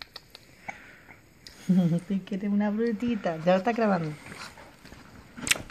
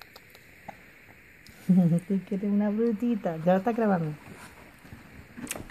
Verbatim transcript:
Te quiere una frutita. Ya está grabando.